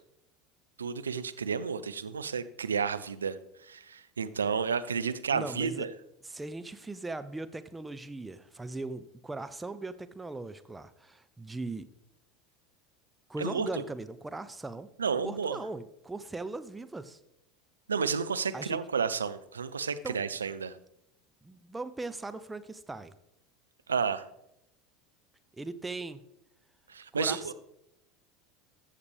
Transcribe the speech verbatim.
Tudo que a gente cria é morto, a gente não consegue criar vida. Então, eu acredito que a Não, mas a- vida. se a gente fizer a biotecnologia, fazer um coração biotecnológico lá, de É coisa orgânica morto. mesmo, um coração, Não, morto pô. não, com células vivas. Não, mas você não consegue A criar um gente, coração. Você não consegue criar então, isso ainda. vamos pensar no Frankenstein. Ah, Ele tem mas coração. o-